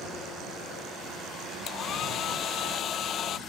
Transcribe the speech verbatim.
(no speech)